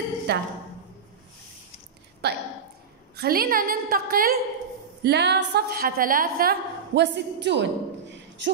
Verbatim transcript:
ستة. طيب خلينا ننتقل لصفحة ثلاثة وستون.